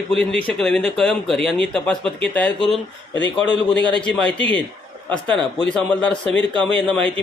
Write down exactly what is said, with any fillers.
police निरीक्षक रवींद्र कळमकर यांनी तपास पथके तयार करून रेकॉर्डवरील गुन्हेगाराची माहिती घेत असताना पोलीस अंमलदार समीर कांबळे यांना माहिती